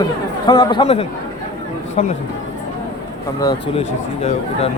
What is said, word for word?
সামনে সামনে সামনে আমরা চলে এসেছি। যাই হোক, এটা